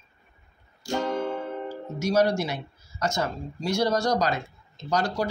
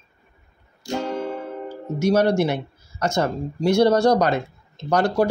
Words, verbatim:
দ্বিমানের দ্বি নাই। আচ্ছা মেজর বাজাও বারে বারে